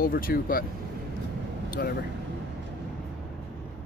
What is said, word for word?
over to, but whatever.